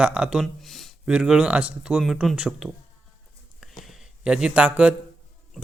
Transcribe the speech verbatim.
आतून विरघळून अस्तित्व मिटून शकतो. याची ताकद